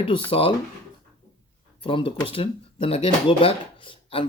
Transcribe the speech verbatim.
to solve from the question, then again go back and